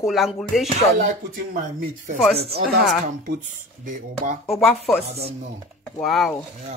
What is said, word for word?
coagulation. I like putting my meat first. first. Others uh-huh. can put the oba. Oba first. I don't know. Wow. Yeah.